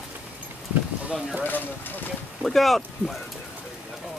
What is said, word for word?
Hold on, you're right on the... Okay. Look out!